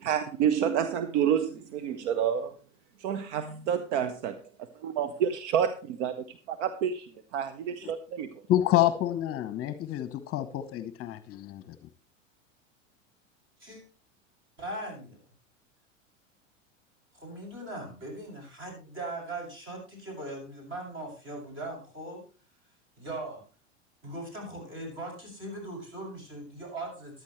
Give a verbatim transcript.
تحلیل اصلا درست نیست. میدونی چرا؟ چون هفتاد درصد اصلا مافیا شات میزنه که فقط بشینه، تحلیل شات نمیکنه. تو کاپو نه مهدی فیروزه، تو کاپو خیلی تحلیل نداره. من خب میدونم، ببین حداقل شاتی که باید میدونم من مافیا بودم خب یا میگفتم خب ادوارد که سیو دکتر میشه دیگه، آدز